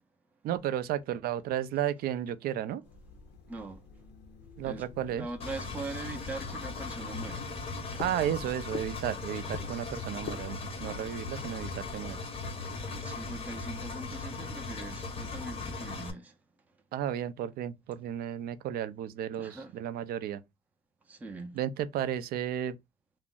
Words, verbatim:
No, pero exacto, la otra es la de quien yo quiera, ¿no? No, ¿La es, otra cuál la es? otra es poder evitar que una persona muera. Ah, eso, eso, evitar, evitar que una persona muera. No revivirla, sino evitar que muera. cincuenta y cinco punto siete prefiere eso. Yo también preferiría eso. Ah, bien, por fin, por fin me, me colé al bus de los, de la mayoría. Sí. Ven, ¿te parece?